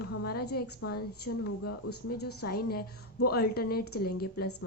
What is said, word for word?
हमारा जो एक्सपांशन होगा उसमें जो साइन है वो अल्टरनेट चलेंगे, प्लस